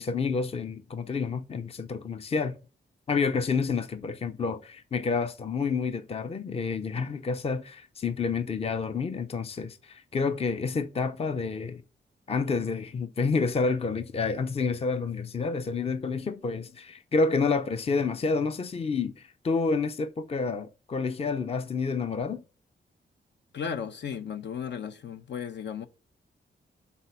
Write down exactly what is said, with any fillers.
amigos, en, como te digo, ¿no? En el centro comercial. Había ocasiones en las que, por ejemplo, me quedaba hasta muy, muy de tarde, eh, llegar a mi casa simplemente ya a dormir. Entonces, creo que esa etapa de antes de ingresar al colegio, eh, antes de ingresar a la universidad, de salir del colegio, pues creo que no la aprecié demasiado. No sé si tú en esta época colegial has tenido enamorado. Claro, sí, mantuve una relación, pues, digamos,